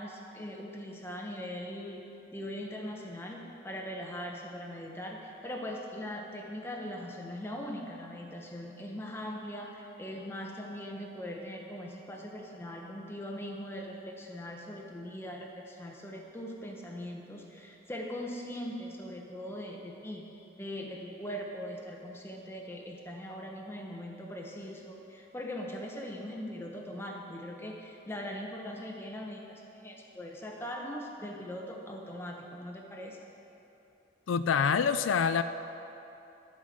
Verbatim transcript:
eh, utilizada a nivel, digo yo, internacional para relajarse, para meditar, pero pues la técnica de relajación no es la única, la meditación es más amplia, es más también de poder tener como ese espacio personal contigo mismo, de reflexionar sobre tu vida, reflexionar sobre tus pensamientos, ser consciente sobre todo de, de ti, de, de tu cuerpo, de estar consciente de que estás ahora mismo en el momento preciso, porque muchas veces vivimos en piloto automático y creo que la gran importancia que tiene la meditación es poder sacarnos del piloto automático, ¿no te parece? Total, o sea, la